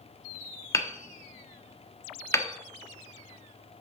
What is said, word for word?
(no speech)